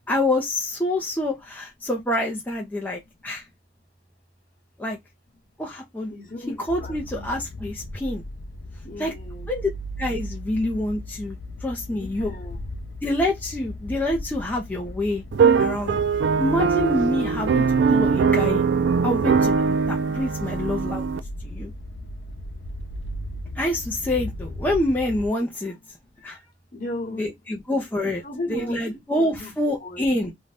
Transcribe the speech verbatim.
I was so so surprised that day. Like, like what happened? It's He really called me to ask for his pin. Like, Yeah, when the guys really want you, trust me, you yeah, they let you they let you have your way around. Imagine me having to tell a guy having to interpret my love language to you. I used to say it though, when men want it, they'll they, they go for it. they'll They even want like to go put it full for you. in.